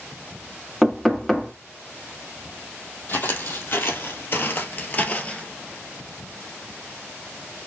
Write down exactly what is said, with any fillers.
(no speech)